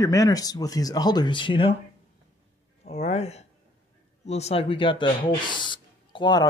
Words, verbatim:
Your manners with these elders, you know? Alright. Looks like we got the whole squad